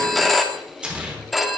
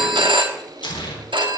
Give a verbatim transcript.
(no speech)